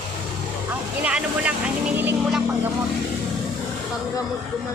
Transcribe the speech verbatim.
Ang inaano mo lang, ang hinihiling mo lang panggamot. Panggamot ko